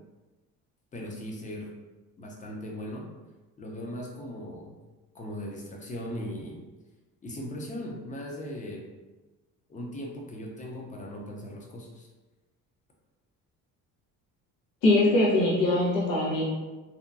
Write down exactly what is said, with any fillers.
pero sí ser bastante bueno. Lo veo más como, como de distracción y, y sin presión, más de un tiempo que yo tengo para no pensar las cosas. Sí, es que definitivamente para mí